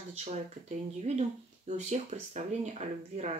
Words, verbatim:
Каждый человек – это индивидуум, и у всех представление о любви разное.